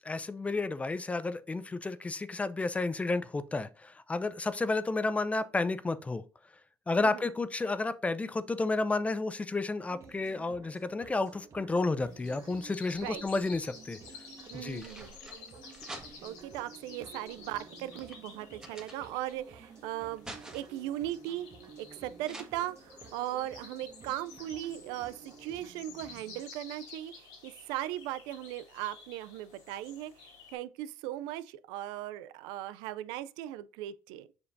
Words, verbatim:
ऐसे में मेरी एडवाइस है, अगर इन फ्यूचर किसी के साथ भी ऐसा इंसिडेंट होता है, अगर सबसे पहले तो मेरा मानना है आप पैनिक मत हो। अगर आपके कुछ अगर आप पैनिक होते हो तो मेरा मानना है वो सिचुएशन आपके अ, जैसे कहते हैं ना कि आउट ऑफ कंट्रोल हो जाती है। आप उन सिचुएशन को राइट। समझ ही नहीं सकते। जी। ओके, तो आपसे ये सारी बात कर मुझे बहुत अच्छा लगा, और अ, एक यूनिटी, एक सतर्कता, और हमें कामफुली सिचुएशन को हैंडल करना चाहिए, ये सारी बातें हमने आपने हमें बताई है। थैंक यू सो मच, और have a nice day, have a great day.